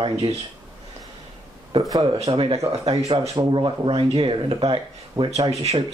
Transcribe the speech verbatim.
ranges. But first, I mean, they got they used to have a small rifle range here in the back, which they used to shoot